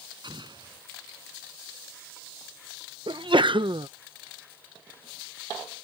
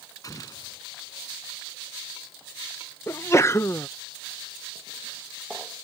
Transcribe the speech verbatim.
(no speech)